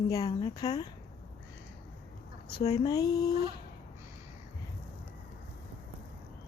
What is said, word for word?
อย่างนะคะสวยไหม